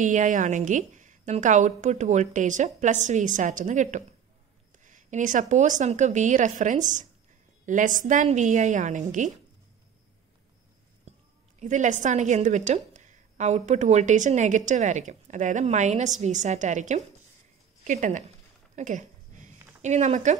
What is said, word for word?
V I ആണെങ്കിൽ നമുക്ക് output voltage plus V sat എന്ന് കിട്ടും. ഇനി സപ്പോസ് നമുക്ക് V reference less than V I ആണെങ്കിൽ, ഇത് ലെസ് ആണെങ്കിൽ എന്ത് പറ്റും, ഔട്ട്പുട്ട് വോൾട്ടേജ് നെഗറ്റീവ് ആയിരിക്കും, അതായത് മൈനസ് വി സാറ്റ് ആയിരിക്കും കിട്ടുന്നത്. ഓക്കെ, ഇനി നമുക്ക്